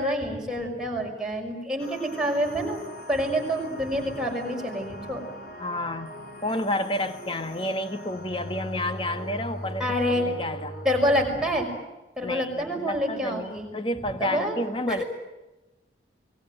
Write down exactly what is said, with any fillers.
ज़रा यहीं चलते हैं और क्या है। इन, इनके दिखावे में ना पढ़ेंगे तो दुनिया दिखावे में चलेगी। छोड़, हाँ फोन घर पे रख के आना, ये नहीं कि तू भी अभी हम यहाँ ज्ञान दे रहे हैं ऊपर से अरे लेके आ जा। तेरे को लगता है तेरे को लगता है मैं फोन लेके आऊंगी? तुझे पता है कि मैं